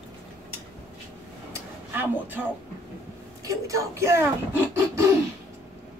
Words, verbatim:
I'm gonna talk. Can we talk, y'all?